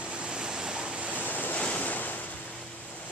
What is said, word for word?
(no speech)